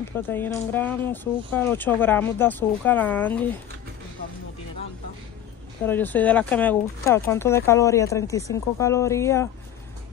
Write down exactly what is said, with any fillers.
Proteína un gramo, azúcar, ocho gramos de azúcar, Angie. No tiene tanta. Pero yo soy de las que me gusta. ¿Cuánto de calorías? treinta y cinco calorías.